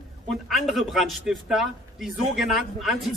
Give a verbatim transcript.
und andere Brandstifter, die sogenannten Anti